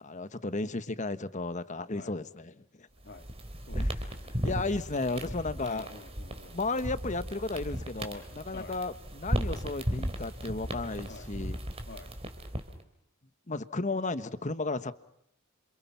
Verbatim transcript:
あれはちょっと練習していかないとちょっとなんか焦りそうですね。はい。いや、いいですね。私もなんか、周りにやっぱりやってる方はいるんですけど、なかなか何を揃えていいかっていうのもわからないし、まず車もないんで、ちょっと車からさ、